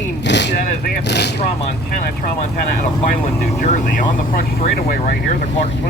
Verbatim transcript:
That is Anthony Tramontana, Tramontana out of Vineland, New Jersey. On the front straightaway right here, the Clark Swim